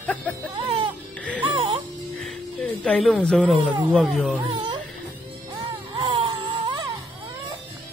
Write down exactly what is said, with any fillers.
တိုင်လို့မဆုံးတော့ဘူးလားသူကပြောတယ်